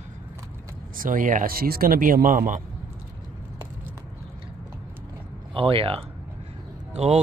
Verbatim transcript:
So yeah, she's gonna be a mama. Oh yeah. Oh